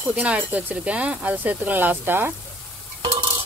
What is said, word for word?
புதினா எடுத்து வச்சிருக்கேன், அதை சேர்த்துக்கலாம் லாஸ்ட்டாக.